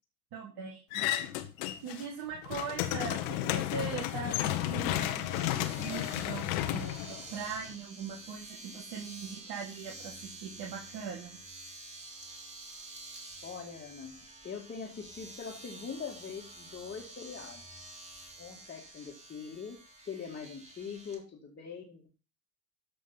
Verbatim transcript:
Tô bem. Me diz uma coisa, você tá assistindo Prime, alguma coisa que você me indicaria para assistir que é bacana? Olha, Ana, eu tenho assistido pela segunda vez dois seriados. Um Sex and the City, que ele é mais antigo, tudo bem,